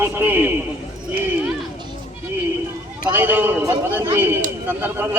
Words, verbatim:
ఈ ఈ పదహైదు వర్ధంతి సందర్భంగా